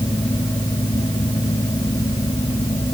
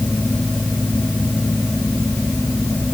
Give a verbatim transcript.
(no speech)